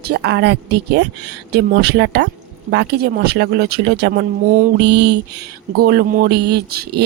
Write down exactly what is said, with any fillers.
আর একদিকে যে মশলাটা বাকি যে মশলাগুলো ছিল যেমন মৌরি, গোলমরিচ,